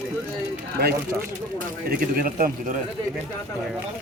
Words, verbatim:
ভাই এটা কি ঢুকে রাখতাম ভিতরে?